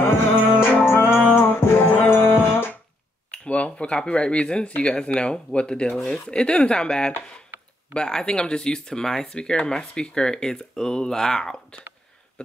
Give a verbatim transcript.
Well, for copyright reasons, you guys know what the deal is. It doesn't sound bad, but I think I'm just used to my speaker. My speaker is loud.